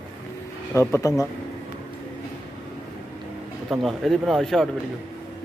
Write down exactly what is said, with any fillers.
पतंगा पतंगा ये बना शार्ट वीडियो।